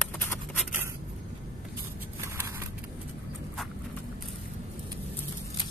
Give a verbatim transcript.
(no speech)